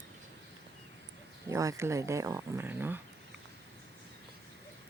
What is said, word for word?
ยอดก็เลยได้ออกมาเนาะ